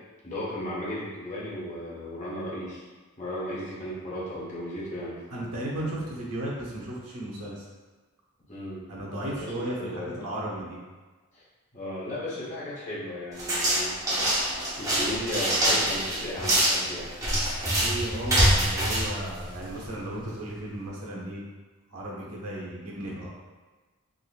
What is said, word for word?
ده هو كان مع ماجد الكدواني و- ورانا رئيس. مروان رئيس دي كانت مراته او اتجوزته يعني. انا تقريبا شفت فيديوهات بس ما شفتش المسلسل. امم. انا ضعيف بس شويه في الحاجات اه العربي دي. آه، لا بس في حاجات حلوه يعني. الكوميديا بتاعتها مش هتلاقيها عند حد يعني. ايه اه اللي هو يعني مثلا لو انت تقولي فيلم مثلا ايه عربي كده يجيبني اه